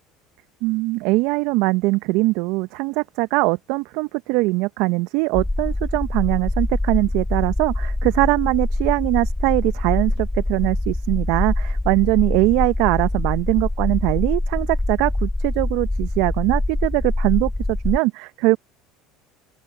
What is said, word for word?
음, 에이아이로 만든 그림도 창작자가 어떤 프롬프트를 입력하는지, 어떤 수정 방향을 선택하는지에 따라서 그 사람만의 취향이나 스타일이 자연스럽게 드러날 수 있습니다. 완전히 에이아이가 알아서 만든 것과는 달리 창작자가 구체적으로 지시하거나 피드백을 반복해서 주면 결국